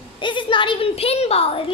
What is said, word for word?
This is not even pinball.